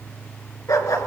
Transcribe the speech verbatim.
(no speech)